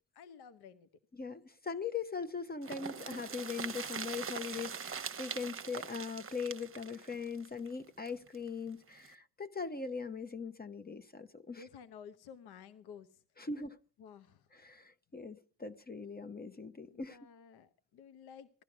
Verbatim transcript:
I love rainy days. Yeah, sunny days also sometimes happy when the summer holidays we can stay, uh, play with our friends and eat ice creams. That's a really amazing sunny days also. Yes, and also mangoes. Wow. Yes, that's really amazing thing. Yeah. Do you like